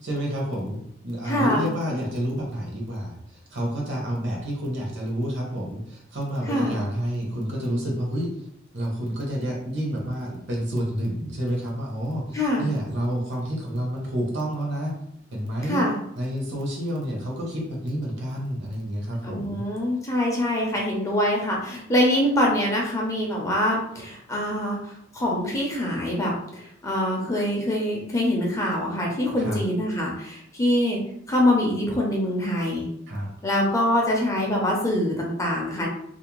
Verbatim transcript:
ใช่ไหมครับผมอ่าค่เรียกะว่าอยากจะรู้แบบไหนดีกว่าเขาก็จะเอาแบบที่คุณอยากจะรู้ครับผมเข้ามาบค่ะริการให้คุณก็จะรู้สึกว่าเฮ้ยเราคุณก็จะยยิ่งแบบว่าเป็นส่วนหนึ่งใช่ไหมครับว่าอ๋อค่ะเนี่ยเราความคิดของเรามันถูกต้องแล้วนะเห็นไหมค่ะ ใน โซเชียล เนี่ยเขาก็คิดแบบนี้เหมือนกันอะไรอย่างเงี้ยครับผอืมมใช่ใช่ค่ะเห็นด้วยค่ะและยิ่งตอนเนี้ยนะคะมีแบบว่าอ่าของที่ขายแบบอ่าเคยเคยเคยเห็นข่าวอะค่ะที่คนจีนครับน่ะค่ะที่เข้ามามีอิทธิพลในเมืองไทยครับแล้วก็จะใช้แบบว่าสื่อต่างๆค่ะ